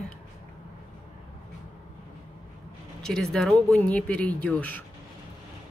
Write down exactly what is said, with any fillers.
Через дорогу не перейдешь.